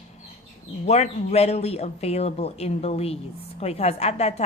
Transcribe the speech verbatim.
weren't readily available in Belize, because at that time